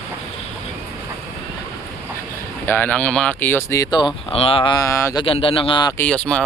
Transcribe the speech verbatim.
Yan ang mga kiosk dito. Ang uh, gaganda ng uh, kiosk mga